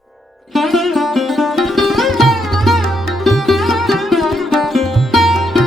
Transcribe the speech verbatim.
(no speech)